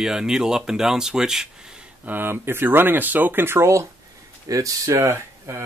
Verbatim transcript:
uh, needle up and down switch. Um, if you're running a sew control, it's uh,